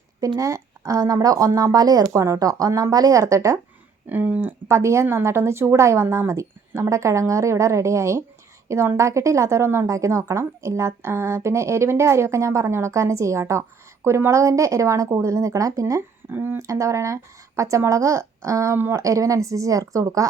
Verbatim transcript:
പിന്നെ നമ്മുടെ ഒന്നാം പാൽ ചേർക്കുകയാണ് കേട്ടോ. ഒന്നാം പാൽ ചേർത്തിട്ട് പതിയെ നന്നായിട്ടൊന്ന് ചൂടായി വന്നാൽ മതി. നമ്മുടെ കിഴങ്ങ് കറി ഇവിടെ റെഡിയായി. ഇത് ഉണ്ടാക്കിയിട്ട് ഇല്ലാത്തവരൊന്നും ഉണ്ടാക്കി നോക്കണം. ഇല്ലാ പിന്നെ എരിവിൻ്റെ കാര്യമൊക്കെ ഞാൻ പറഞ്ഞ കണക്ക് തന്നെ ചെയ്യുക കേട്ടോ. കുരുമുളകിൻ്റെ എരിവാണ് കൂടുതൽ നിൽക്കണത്. പിന്നെ എന്താ പറയണേ, പച്ചമുളക് എരിവിനനുസരിച്ച് ചേർത്ത് കൊടുക്കുക.